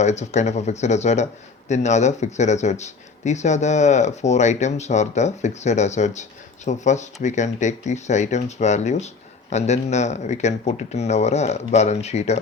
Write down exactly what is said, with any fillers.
it's a kind of a fixed asset. Then other fixed assets. These are the four items are the fixed assets. So first we can take these items values and then uh, we can put it in our uh, balance sheet.